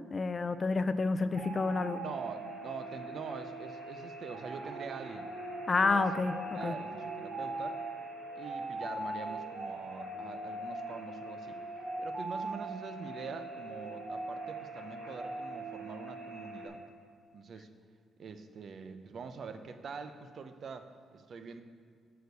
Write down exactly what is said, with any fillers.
Eh, ¿o tendrías que tener un certificado en algo? No, no, ten- no, es, es, es este, o sea, yo tendría a alguien, Ah, ok, ¿sabes? ok. Ya el fisioterapeuta y pillar, armaríamos como a- algunos combos o algo así. Pero pues más o menos esa es mi idea, como aparte pues también poder como formar una comunidad. Entonces, este, pues vamos a ver qué tal. Justo ahorita estoy viendo